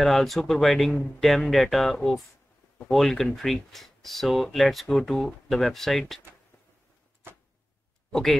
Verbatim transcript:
are also providing them data of whole country. So let's go to the website. Okay,